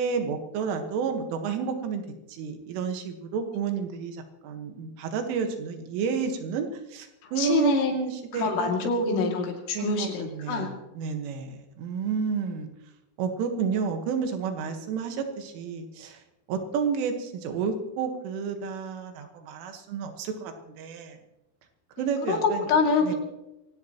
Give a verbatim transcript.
먹더라도 뭐 "너가 행복하면 됐지." 이런 식으로 부모님들이 약간 음 받아들여 주는 이해해 주는 신의 그런 그런 시대가 만족이나 이런 게 더 된 것 중요시되니까. 같네요. 네네. 음. 어 그렇군요. 그러면 정말 말씀하셨듯이 어떤 게 진짜 옳고 그르다라고 말할 수는 없을 것 같은데 그래도 그런 약간 네. 것보다는